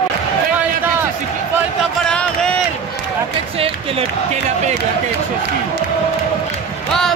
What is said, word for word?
Falta, falta para Aguer. Aquest sé que, le, que la pega, aquest, sí.